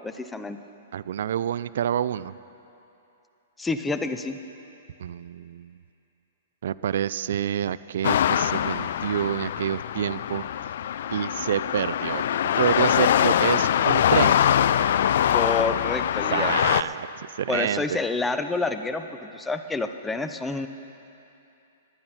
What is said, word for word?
precisamente. ¿Alguna vez hubo en Nicaragua uno? Sí, fíjate que sí. Me parece aquel que se vendió en aquellos tiempos y se perdió. Podría ser que es un tren. Correcto, Elías. Por eso dice largo, larguero, porque tú sabes que los trenes son